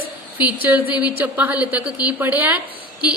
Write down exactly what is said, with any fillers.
features ਦੇ ਵਿੱਚ ਆਪਾਂ ਹਾਲੇ ਤੱਕ ਕੀ ਪੜਿਆ ਹੈ कि